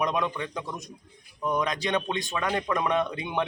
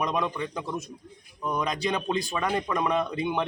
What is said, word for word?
મળવાનો પ્રયત્ન કરું છું. રાજ્યના પોલીસ વડાને પણ હમણાં રિંગ મારી